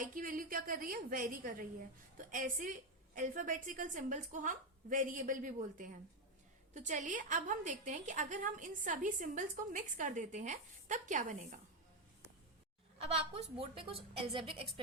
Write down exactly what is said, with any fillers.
y की value क्या कर रही है, वेरी कर रही है। तो ऐसे अल्फाबेटिकल सिंबल्स को हम वेरिएबल भी बोलते हैं। तो चलिए अब हम देखते हैं कि अगर हम इन सभी सिंबल्स को मिक्स कर देते हैं तब क्या बनेगा। अब आपको इस बोर्ड पे कुछ अलजेब्रिक एक्सप्रेशन